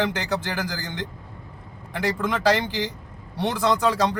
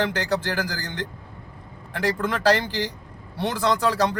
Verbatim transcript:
Take up చేయడం జరిగింది. అంటే ఇప్పుడున్న టైంకి మూడు సంవత్సరాలు కంప్లీట్